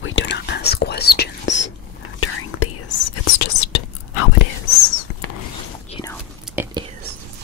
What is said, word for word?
We do not ask questions during these. It's just how it is. You know, it is